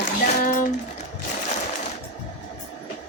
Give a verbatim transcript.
Madam.